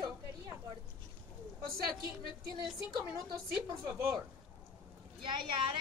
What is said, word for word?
Quería, gordo. O sea, aquí me tiene cinco minutos, sí, por favor. Ya, ya,